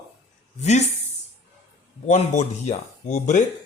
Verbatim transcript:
this one board here will break